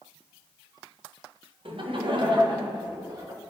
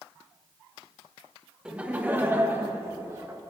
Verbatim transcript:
(no speech)